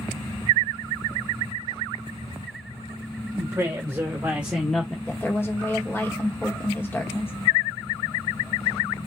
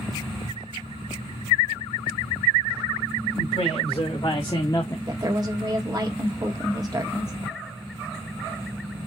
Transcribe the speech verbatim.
Pray observe, I say nothing. Yet there was a ray of light and hope in his darkness.